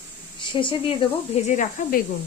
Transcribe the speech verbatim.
শেষে দিয়ে দেবো ভেজে রাখা বেগুন।